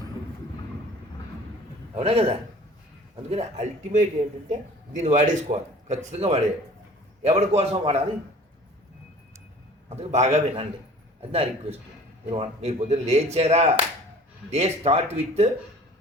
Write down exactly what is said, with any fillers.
అవునా కదా? అందుకని అల్టిమేట్ ఏంటంటే దీన్ని వాడేసుకోవాలి, ఖచ్చితంగా వాడేయాలి. ఎవరి కోసం వాడాలి? అందుకే బాగా వినండి, అది నా రిక్వెస్ట్. మీరు మీరు పొద్దున్న లేచారా, డే స్టార్ట్ విత్